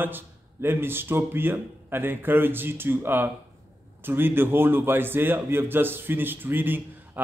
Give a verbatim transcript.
much. Let me stop here and encourage you to uh, to read the whole of Isaiah. We have just finished reading